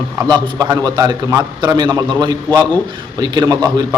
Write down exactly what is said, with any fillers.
അല്ലാഹു സുബ്ഹാനഹു വ തആലയ്ക്ക് മാത്രമേ നമ്മൾ നിർവഹിക്കുവാകൂ. ഒരിക്കലും അല്ലാഹുവിൽ